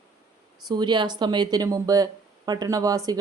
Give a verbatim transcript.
സൂര്യാസ്തമയത്തിനു മുമ്പ് പട്ടണവാസികൾ